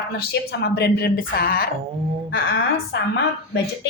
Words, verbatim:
partnership sama brand-brand besar, oh. uh-uh, sama budgetnya